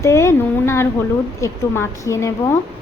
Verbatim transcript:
তে নুন আর হলুদ একটু মাখিয়ে নেব।